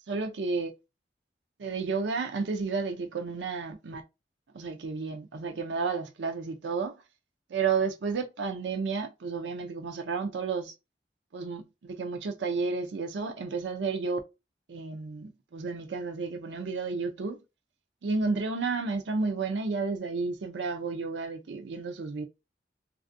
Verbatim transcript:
Solo que de yoga antes iba de que con una ma- o sea, que bien, o sea, que me daba las clases y todo, pero después de pandemia, pues obviamente como cerraron todos los, pues m- de que muchos talleres y eso, empecé a hacer yo en, pues en mi casa, así que ponía un video de YouTube y encontré una maestra muy buena y ya desde ahí siempre hago yoga de que viendo sus videos.